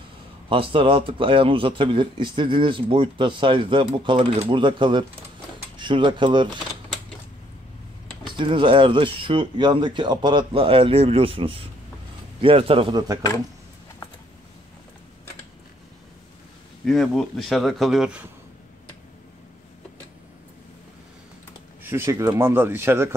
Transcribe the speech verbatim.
Hasta rahatlıkla ayağını uzatabilir. İstediğiniz boyutta, size'da bu kalabilir. Burada kalır. Şurada kalır. İstediğiniz ayarda şu yandaki aparatla ayarlayabiliyorsunuz. Diğer tarafı da takalım. Yine bu dışarıda kalıyor. Şu şekilde mandal içeride kalıyor.